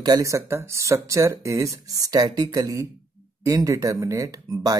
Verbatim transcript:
क्या लिख सकता? Structure is statically indeterminate bye